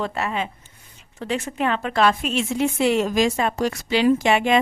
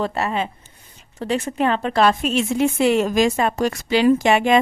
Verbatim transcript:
होता है। तो देख सकते हैं यहाँ पर काफ़ी इजीली से वे से आपको एक्सप्लेन किया गया है